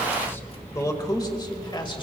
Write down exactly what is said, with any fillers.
The La Cosa passes